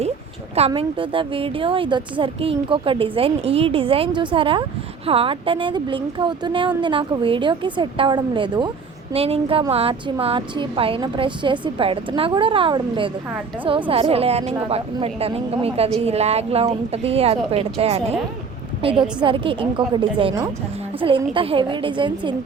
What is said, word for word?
Coming to the video, ఇది వచ్చేసరికి ఇంకొక డిజైన్. ఈ డిజైన్ చూసారా, హార్ట్ అనేది బ్లింక్ అవుతూనే ఉంది, నాకు వీడియోకి సెట్ అవ్వడం లేదు. నేను ఇంకా మార్చి మార్చి పైన ప్రెస్ చేసి పెడుతున్నా కూడా రావడం లేదు. సో సరేలే అని ఇంకా పక్కన పెట్టాను. ఇంకా మీకు అది లాగ్లా ఉంటుంది అది పెడితే అని. ఇది వచ్చేసరికి ఇంకొక డిజైన్. అసలు ఇంత హెవీ డిజైన్స్ ఇంత